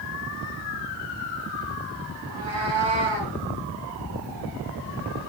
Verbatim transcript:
(no speech)